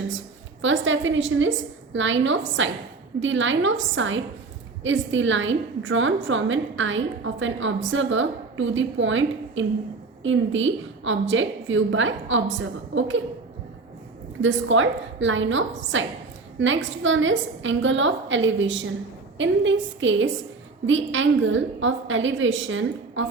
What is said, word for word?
First definition is line of sight. The line of sight is the line drawn from an eye of an observer to the point in, in the object viewed by observer. Okay, this is called line of sight. Next one is angle of elevation. In this case, the angle of elevation of